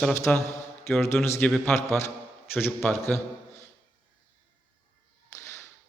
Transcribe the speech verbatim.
Bu tarafta gördüğünüz gibi park var. Çocuk parkı.